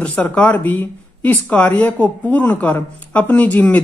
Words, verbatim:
सरकार भी इस कार्य को पूर्ण कर अपनी जिम्मेदारी